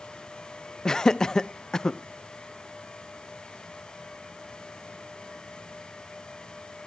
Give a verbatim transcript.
(no speech)